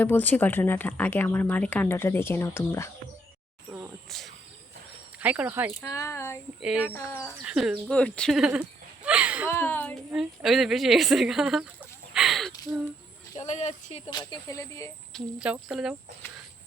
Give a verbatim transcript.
বলছি ঘটনাটা, আগে আমার মারে কাণ্ডটা দেখে নাও তোমরা। আচ্ছা হাই করো, হাই হাই, গুড, ওই যে বেশি গেছে, চলে যাচ্ছি তোমাকে ফেলে দিয়ে, যাও চলে যাও।